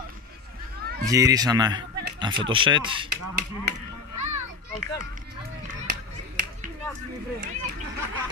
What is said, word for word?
γυρίσανε αυτό το σετ.